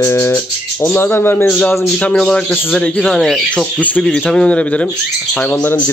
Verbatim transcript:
Ee, onlardan vermeniz lazım. Vitamin olarak da sizlere iki tane çok güçlü bir vitamin önerebilirim. Hayvanların